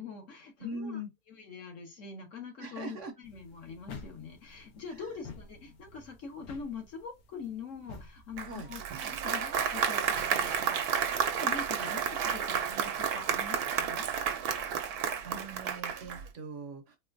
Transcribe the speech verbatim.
もう、食べ物のうん。匂いであるし、なかなかそういうない面もありますよね。じゃあどうですかね、なんか先ほどの松ぼっくりの、あの、はい。お話が長く続いたりとかって、他にもなんか長く続いた思い出とかありますか？あの、えっと